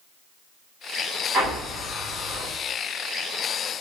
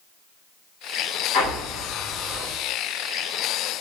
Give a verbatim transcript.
(no speech)